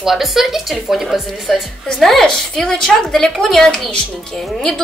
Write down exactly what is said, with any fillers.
Лабиса и в телефоне позависать. Знаешь, Фил и Чак далеко не отличники. Не